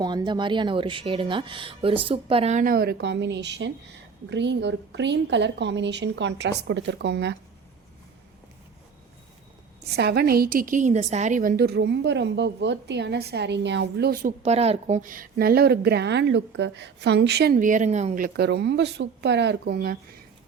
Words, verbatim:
அந்த மாதிரியான ஒரு ஷேடுங்க. ஒரு சூப்பரான ஒரு காம்பினேஷன், க்ரீன் ஒரு cream colour combination contrast கொடுத்துருக்கோங்க. Seven எயிட்டிக்கு இந்த சாரீ வந்து ரொம்ப ரொம்ப வர்த்தியான சாரீங்க. அவ்வளோ சூப்பராக இருக்கும். நல்ல ஒரு கிராண்ட் லுக்கு, ஃபங்க்ஷன் வியருங்க. உங்களுக்கு ரொம்ப சூப்பராக இருக்குங்க.